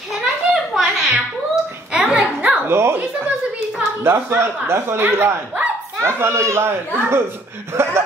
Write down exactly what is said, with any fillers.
Can I get one apple? And I'm like, no. No. He's supposed to be talking That's about That's why I know you're lying. What? That's why I know you're lying.